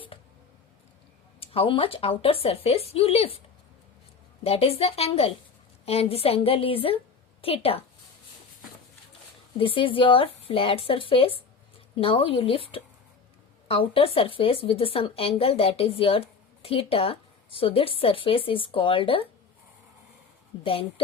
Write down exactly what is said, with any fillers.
how much outer surface you lift. That is the angle, and this angle is theta. This is your flat surface. Now you lift outer surface with some angle, that is your theta. So this surface is called bent